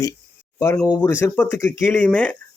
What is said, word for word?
பாருங்கள், ஒவ்வொரு சிற்பத்துக்கு கீழேயுமே